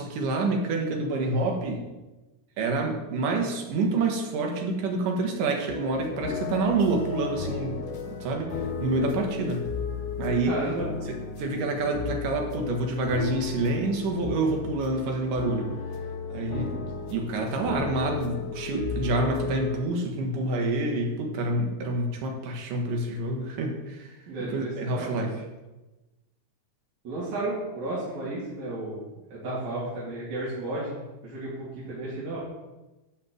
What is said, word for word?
que lá a mecânica do Bunny Hop era mais, muito mais forte do que a do Counter-Strike. Chega uma hora que parece que você tá na lua, pulando assim, sabe? No meio da partida. Aí você, você fica naquela, naquela, puta, eu vou devagarzinho em silêncio ou vou, eu vou pulando, fazendo barulho? Aí, e o cara tá lá armado, cheio de arma que dá impulso, que empurra ele. Puta, era, era, tinha uma paixão por esse jogo. É Half-Life. Lançaram o próximo a isso, né? O, é da Valve também, Gears Mod. Eu joguei um pouquinho também, achei da hora.